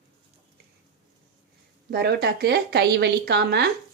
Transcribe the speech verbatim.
பரோட்டாக்கு கை வலிக்காம